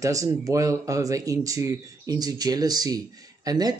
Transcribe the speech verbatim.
doesn't boil over into, into jealousy. And that